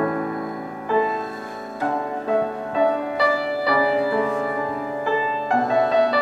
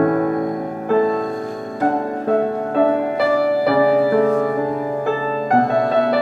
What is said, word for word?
(no speech)